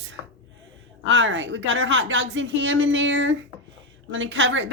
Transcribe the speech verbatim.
All right, we've got our hot dogs and ham in there. I'm going to cover it